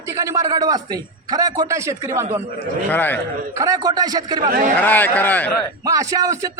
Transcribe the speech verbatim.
ठिकाणी मार्गाड वाचते. खरंय खोटा शेतकरी बांधून खरंय खरंय खोटा शेतकरी बांधून खरंय खरंय. मग अशा अवस्थेत